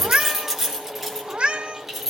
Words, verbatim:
(no speech)